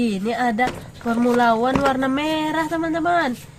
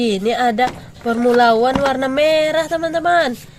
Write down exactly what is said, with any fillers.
Ini ada Formula One warna merah teman-teman.